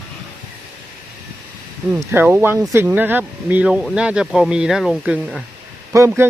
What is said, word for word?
แถววังสิงห์นะครับมีโรงน่าจะพอมีนะโรงกลึงอ่ะเพิ่มเครื่อง